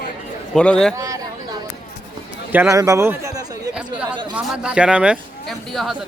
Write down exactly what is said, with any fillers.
बोलोगे? क्या नाम है बाबू? क्या नाम है?